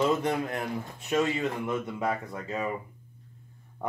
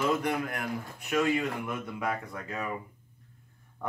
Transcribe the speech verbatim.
load them and show you and then load them back as I go.